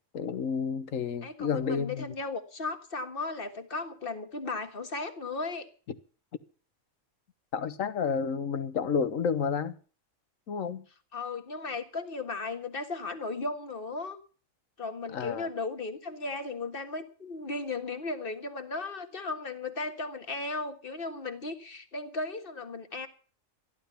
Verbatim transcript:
Ừm, thì Ê, còn tụi gần đây mình đi tham gia workshop xong á lại phải có một làm một cái bài khảo sát nữa ấy. khảo sát là mình chọn lựa cũng được mà ta, đúng không? Ừ, nhưng mà có nhiều bài người ta sẽ hỏi nội dung nữa. Rồi mình kiểu như À, đủ điểm tham gia thì người ta mới ghi nhận điểm rèn luyện cho mình đó. Chứ không là người ta cho mình ao. Kiểu như mình chỉ đăng ký xong rồi mình ao.